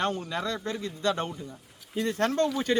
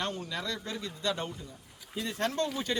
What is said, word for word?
நான் உங்களுக்கு நிறைய பேருக்கு இதுதான் டவுட்டுங்க. இது செண்பக பூச்செடி